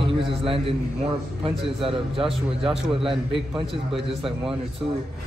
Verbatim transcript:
He was just landing more punches out of Joshua. Joshua landing big punches, but just like one or two.